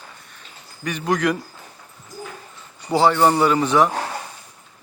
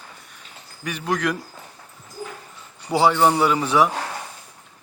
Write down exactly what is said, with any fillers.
Biz bugün bu hayvanlarımıza